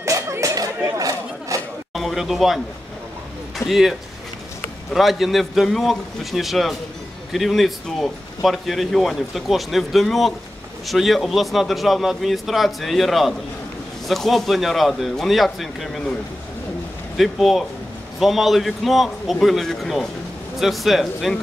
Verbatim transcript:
Самоврядування. І Раді невдомьок, точніше керівництву партії регіонів також невдомьок, що є обласна державна адміністрація і є Рада. Захоплення Ради, вони як це інкримінують? Типу, зламали вікно, побили вікно. Це все. Це